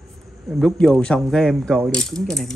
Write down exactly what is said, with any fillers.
Em đút vô xong cái em coi độ cứng cho này.